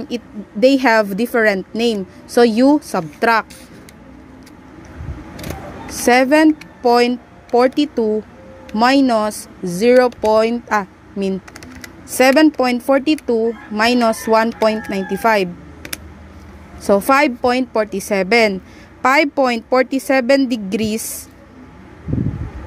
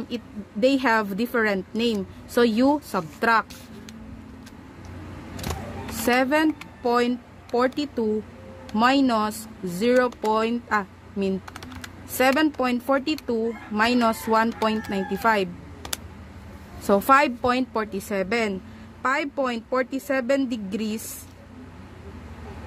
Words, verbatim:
it they have different name. So you subtract. seven point four two minus zero. Ah, mean seven point four two minus one point nine five. So five point four seven. five point four seven degrees